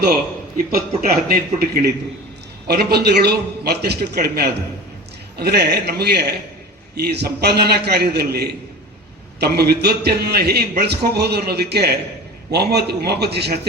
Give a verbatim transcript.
ಇಪ್ಪತ್ತು ಪುಟ ಹದಿನೈದು ಪುಟಕ್ಕೆ ಇಳಿತು. ಅನುಬಂಧಗಳು ಮತ್ತಷ್ಟು ಕಡಿಮೆ ಆದವು. ಅಂದರೆ ನಮಗೆ ಈ ಸಂಪಾದನಾ ಕಾರ್ಯದಲ್ಲಿ ತಮ್ಮ ವಿದ್ವತ್ತನ್ನು ಹೇಗೆ ಬಳಸ್ಕೋಬಹುದು ಅನ್ನೋದಕ್ಕೆ ಮೊಹಮ್ಮದ್ ಉಮಾಪತಿ ಶಾಸ್ತ್ರಿ